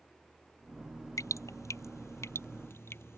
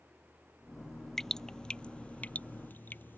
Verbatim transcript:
(no speech)